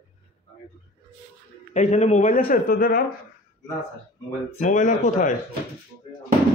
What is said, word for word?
এইখানে মোবাইল আছে তোদের? আর না স্যার, মোবাইল মোবাইল আর কোথায়?